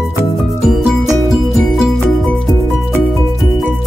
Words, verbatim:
(no speech)